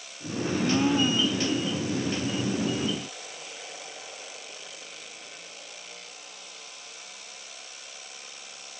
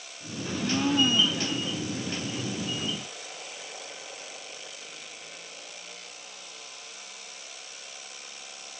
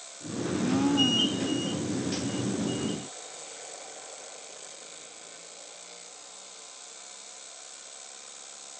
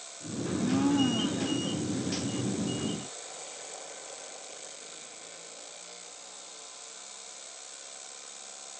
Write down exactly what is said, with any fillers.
(no speech)